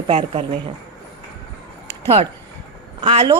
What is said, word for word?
पैर करने हैं। थर्ड, आलो